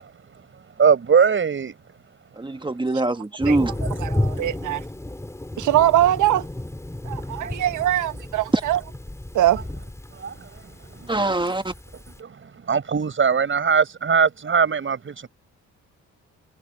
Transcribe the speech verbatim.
A braid. I need to come get in the house with you. Should I buy y'all? He ain't around me, but I'm telling you. Yeah. Mm. I'm poolside right now. How, how, how I make my picture?